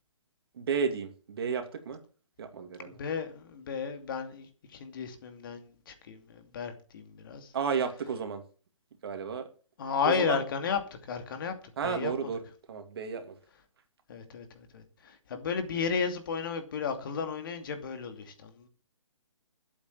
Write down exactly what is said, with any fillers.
B diyeyim. B yaptık mı? Yapmadık herhalde. B, B. Ben ik- ikinci ismimden çıkayım. Berk diyeyim biraz. A yaptık o zaman galiba. O Hayır, zaman Erkan'ı yaptık. Erkan'ı yaptık. B'yi ha doğru doğru. yapmadık. Tamam B yapmadık. Evet, evet, evet, evet. Ya böyle bir yere yazıp oynamayıp böyle akıldan oynayınca böyle oluyor işte. Anladın